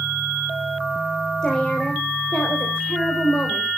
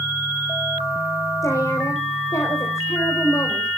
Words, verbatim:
Diana, that was a terrible moment.